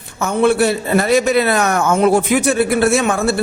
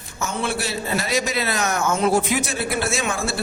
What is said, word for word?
அவங்களுக்கு நிறைய பேர் அவங்களுக்கு ஒரு ஃபியூச்சர் இருக்குன்றதையும் மறந்துட்டு